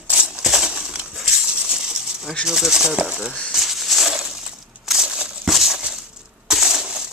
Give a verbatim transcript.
Lasciamo per patatas.